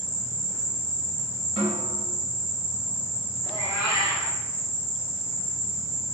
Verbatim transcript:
(no speech)